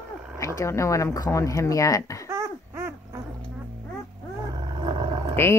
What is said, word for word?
I don't know what I'm calling him yet. Dang.